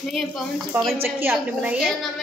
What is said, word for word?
पवन चक्की आपने बनाई है।